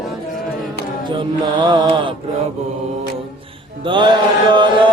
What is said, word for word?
জন্য প্রভু দয়া করো।